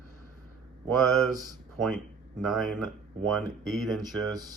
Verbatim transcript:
was zero point nine one eight inches.